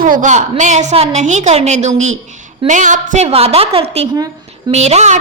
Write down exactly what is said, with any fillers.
होगा, मैं ऐसा नहीं करने दूंगी। मैं आपसे वादा करती हूँ, मेरा